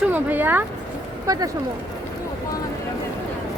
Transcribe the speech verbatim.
সময় ভাইয়া কয়টার সময়?